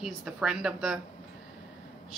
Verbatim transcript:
He's the friend of the